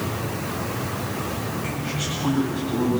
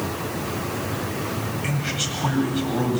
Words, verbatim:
Anxious queries rose